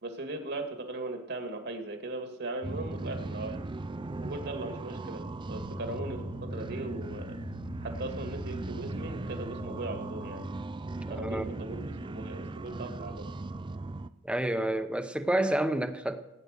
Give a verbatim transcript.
بس دي طلعت تقريبا الثامن او حاجه زي كده، بس يعني المهم طلعت في الاوائل. قلت يلا مش مشكله، بس كرموني في الفتره دي، وحتى اصلا الناس يكتبوا اسمي كتبوا اسم ابويا على طول يعني. اخدوني آه. في الطابور باسم ابويا، بس قلت اطلع بقى. ايوه ايوه، بس كويس يا عم انك خدت